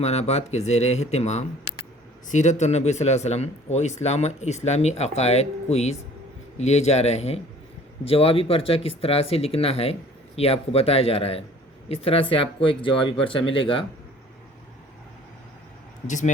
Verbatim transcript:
मनाबात के ज़ेर एहतमाम सीरत नबी सल्लल्लाहु अलैहि वसल्लम और इस्लाम इस्लामी अक़ायद क्विज़ लिए जा रहे हैं। जवाबी पर्चा किस तरह से लिखना है ये आपको बताया जा रहा है। इस तरह से आपको एक जवाबी पर्चा मिलेगा जिसमें